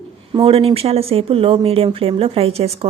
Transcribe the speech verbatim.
మూడు నిమిషాల సేపు లో మీడియం ఫ్లేమ్లో ఫ్రై చేసుకోవాలి.